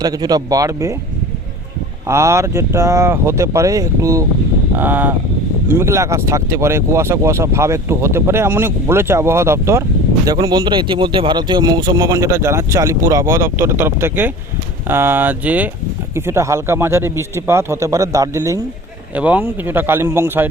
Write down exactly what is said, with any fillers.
কিছুটা বাড়বে, আর যেটা হতে পারে একটু মেঘলা আকাশ থাকতে পারে, কুয়াশা কুয়াশা ভাব একটু হতে পারে, এমনই বলেছে আবহাওয়া দপ্তর। দেখুন বন্ধুরা, ইতিমধ্যে ভারতীয় মৌসুম ভবন যেটা জানাচ্ছে আলিপুর আবহাওয়া দপ্তরের তরফ থেকে যে কিছুটা হালকা মাঝারি বৃষ্টিপাত হতে পারে দার্জিলিং এবং কিছুটা কালিম্পং সাইড